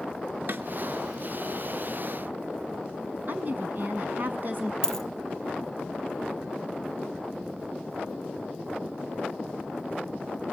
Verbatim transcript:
I'm giving Anne a half dozen.